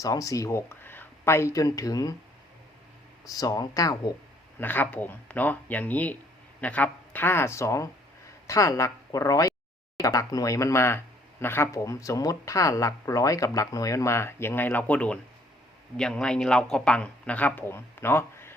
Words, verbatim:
สองสี่หกไปจนถึงสองเก้าหกนะครับผมเนาะอย่างนี้นะครับถ้าสองถ้าหลักร้อยกับหลักหน่วยมันมานะครับผมสมมติถ้าหลักร้อยกับหลักหน่วยมันมายังไงเราก็โดนยังไงเราก็ปังนะครับผมเนาะ